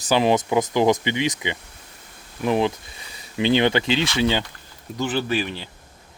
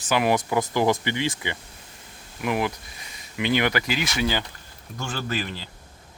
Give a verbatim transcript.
самого простого з підвіски. Ну от, мені отакі рішення дуже дивні.